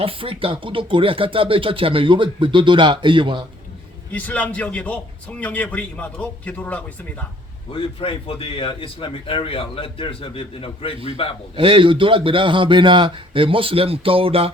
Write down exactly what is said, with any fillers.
아프리카 구도 코리아 카타베 처치하면 요백 bedododa 에이와. 이슬람 지역에도 성령의 불이 임하도록 기도를 하고 있습니다. We pray for the uh, Islamic area. Let there be, you know, great revival. Eh, yo dora gbeda han bena e Muslim toda